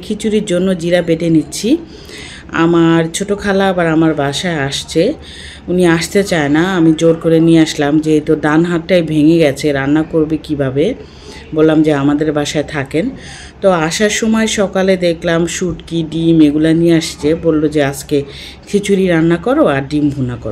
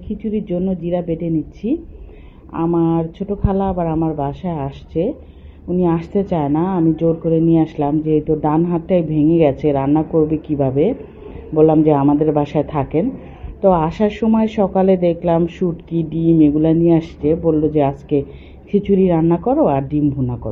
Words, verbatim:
খিচুড়ির জন্য জিরা বেটে নিচ্ছি। আমার ছোটো খালা আবার আমার বাসায় আসছে, উনি আসতে চায় না, আমি জোর করে নিয়ে আসলাম। যেহেতু ডান হাতটাই ভেঙে গেছে, রান্না করবে কিভাবে, বললাম যে আমাদের বাসায় থাকেন। তো আসার সময় সকালে দেখলাম শুটকি ডিম এগুলো নিয়ে আসছে, বললো যে আজকে খিচুড়ি রান্না করো আর ডিম ভুনা করো।